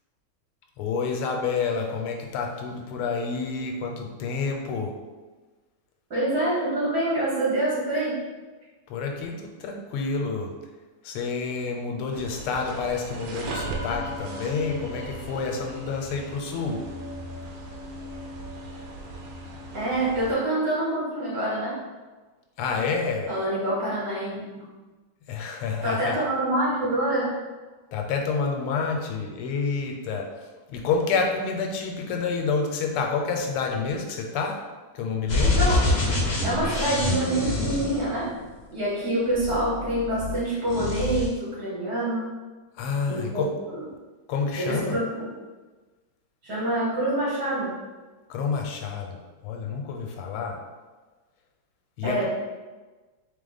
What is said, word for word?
Oi, Isabela, como é que tá tudo por aí? Quanto tempo? Pois é, tá tudo bem, graças a Deus, e por aí? Por aqui tudo tranquilo. Você mudou de estado, parece que mudou de sotaque também. Como é que foi essa mudança aí pro sul? É, eu tô cantando um pouquinho agora, né? Ah, é? Falando igual paranaense. Tô até tomando mate agora. Tá até tomando mate? Eita! E como que é a comida típica daí, da onde que você tá? Qual que é a cidade mesmo que você tá? Que eu não me lembro. Então, é uma cidadezinha muito pequenininha, né? E aqui o pessoal tem bastante polonês, ucraniano, Ah, e e co- como que eles chama? pro- chama Cruz Machado. Cromachado. Olha, nunca ouvi falar. E é, É,